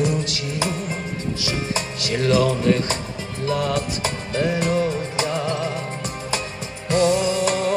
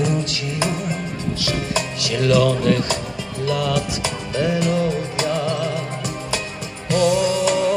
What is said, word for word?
Wrócisz zielonych lat melodia.